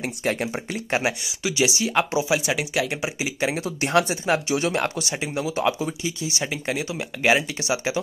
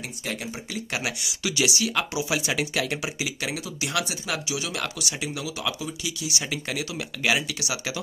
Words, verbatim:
Settings के icon पर click करना है। तो जैसे ही आप प्रोफाइल सेटिंग्स के आइकन पर क्लिक करेंगे तो ध्यान से देखना, आप जो जो मैं आपको सेटिंग दूंगा तो आपको भी ठीक ही सेटिंग करनी है। तो मैं गारंटी के साथ कहता हूं